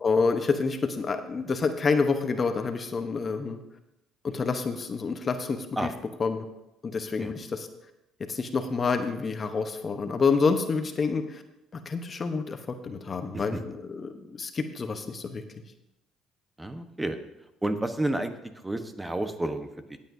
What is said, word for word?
Und ich hätte nicht mit so 'n a das hat keine Woche gedauert, dann habe ich so 'n, ähm, Unterlassungs so 'n Unterlassungsbrief Ah. bekommen und deswegen würde Okay. ich das jetzt nicht noch mal irgendwie herausfordern. Aber ansonsten würde ich denken, man könnte schon gut Erfolg damit haben, weil, äh, es gibt so was nicht so wirklich. Ah, okay. Und was sind denn eigentlich die größten Herausforderungen für dich?